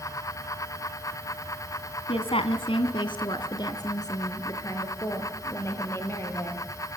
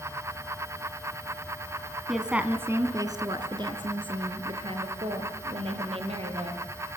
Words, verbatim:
He had sat in the same place to watch the dancing and singing of the crowd before, when they had made merry there.